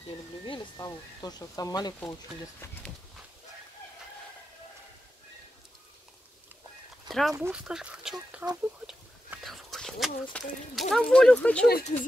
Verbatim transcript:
Я люблю Велес, там тоже там Малику очень ест хорошо. Траву, скажи, хочу, траву хочу, траву хочу, травулю хочу.